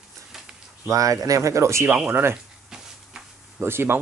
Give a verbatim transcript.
Và anh em thấy cái độ xi bóng của nó này, độ xi bóng